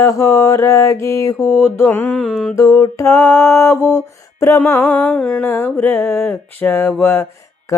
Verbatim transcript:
ಹೊರಗಿಹುದೊಂದು ಠಾವು ಪ್ರಮಾಣ ವೃಕ್ಷವ